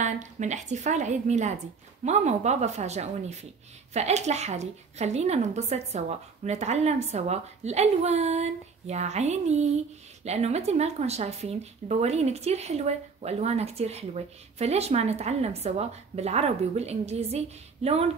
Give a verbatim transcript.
من احتفال عيد ميلادي، ماما وبابا فاجئوني فيه، فقلت لحالي خلينا ننبسط سوا ونتعلم سوا الألوان. يا عيني، لأنه مثل ما لكم شايفين البوالين كتير حلوة وألوانها كتير حلوة، فليش ما نتعلم سوا بالعربي والإنجليزي لون